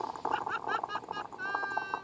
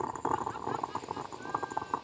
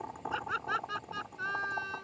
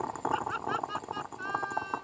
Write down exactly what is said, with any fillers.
(no speech)